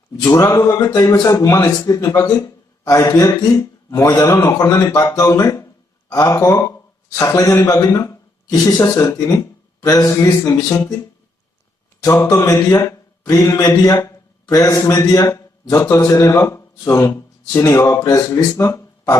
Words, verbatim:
জোরালোভাবে তাই বছর গুমান স্ক্রিপ্ট নেপাকে আইপিএফ টি ময়দানো নকরনানি বাদ দাউনাय আক সাকলাইনানি বাগিনো কিসিসা তিনি প্রেস রিলিজ ni বিসংতি যত media print media press media যত চ্যানেল সং চিনি ও প্রেস রিলিজ ন